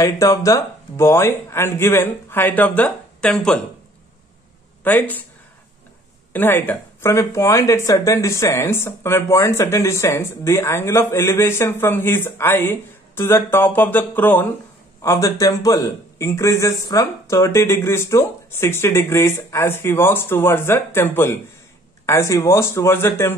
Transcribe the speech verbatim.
height of the boy and given height of the temple, right? In height, from a point at certain distance, from a point certain distance, the angle of elevation from his eye to the top of the crown of the temple increases from thirty degrees to sixty degrees as he walks towards the temple. As he walks towards the temple.